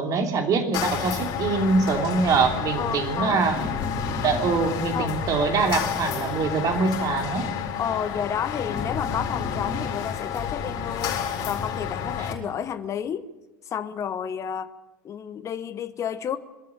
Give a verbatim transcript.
Đấy, chả biết người ta có cho check-in sớm không nhỉ? Mình Ờ, tính có. là là ừ, mình tính Ờ. tới Đà Lạt khoảng là mười giờ ba mươi sáng ấy. Ờ, giờ đó thì nếu mà có phòng trống thì người ta sẽ cho check-in luôn, còn không thì bạn có thể gửi hành lý, xong rồi, ờ, ừm, đi đi chơi trước.